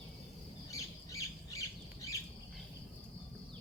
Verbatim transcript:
(no speech)